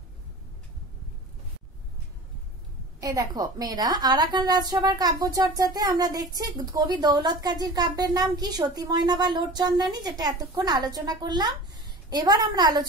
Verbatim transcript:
এই দেখো মেয়েরা, আরাকান রাজসভার কাব্যচর্চাতে আমরা দেখছি কবি দৌলত কাজীর কাব্যের নাম কি? সতী ময়না বা লোটচন্দ্রানী, যেটা এতক্ষণ আলোচনা করলাম। এবার আমরা আলোচনা